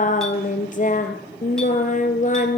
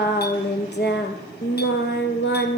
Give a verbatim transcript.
Falling down my one